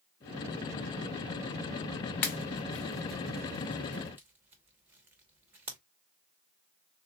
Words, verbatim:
(no speech)